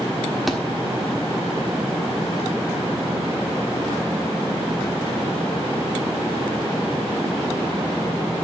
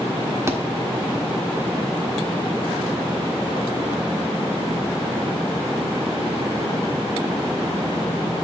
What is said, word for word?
(no speech)